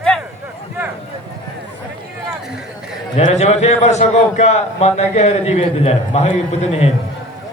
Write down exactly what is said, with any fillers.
Jadi coba kita bersokong ke mana negara di Vietnam, mahal itu nih.